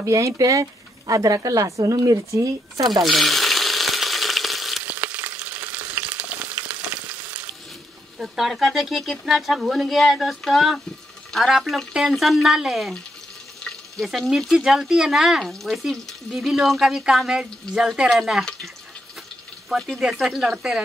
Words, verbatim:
अब यहीं पे अदरक, लहसुन, मिर्ची सब डाल देंगे। तो तड़का देखिए कितना अच्छा भून गया है दोस्तों। और आप लोग टेंशन ना लें, जैसे मिर्ची जलती है ना वैसी बीबी लोगों का भी काम है जलते रहना, पति देश से लड़ते रहना।